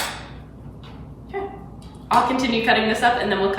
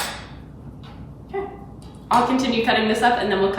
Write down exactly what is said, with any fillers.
Okay. I'll continue cutting this up and then we'll cut